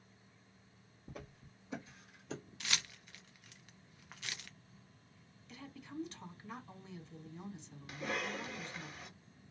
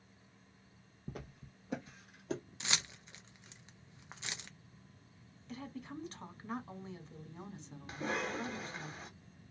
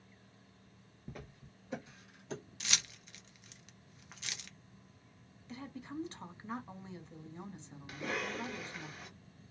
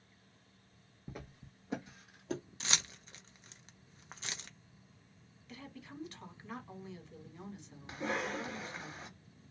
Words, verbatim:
It had become the talk not only of the Leonis home, but others too.